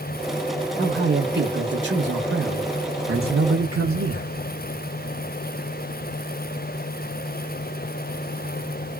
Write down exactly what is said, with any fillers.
Look how deep into the trees are ground, and nobody comes near.